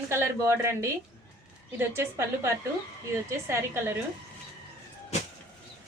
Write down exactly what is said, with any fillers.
Colour border అండి. ఇది వచ్చేసి పళ్ళు పార్టు, ఇది వచ్చేసి శారీ కలరు.